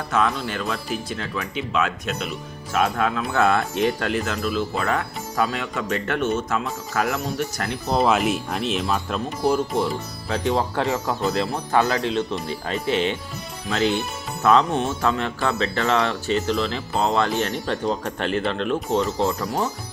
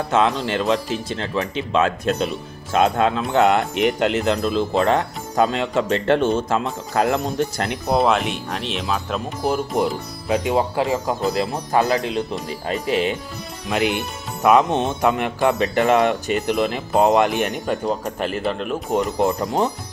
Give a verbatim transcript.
తాను నిర్వర్తించినటువంటి బాధ్యతలు. సాధారణంగా ఏ తల్లిదండ్రులు కూడా తమ యొక్క బిడ్డలు తమ కళ్ళ ముందు చనిపోవాలి అని ఏమాత్రము కోరుకోరు. ప్రతి ఒక్కరి యొక్క హృదయము తల్లడిల్లుతుంది. అయితే మరి తాము తమ యొక్క బిడ్డల చేతిలోనే పోవాలి అని ప్రతి ఒక్క తల్లిదండ్రులు కోరుకోవటము